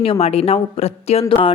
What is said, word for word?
ಮಾಡಿ ನಾವು ಪ್ರತಿಯೊಂದು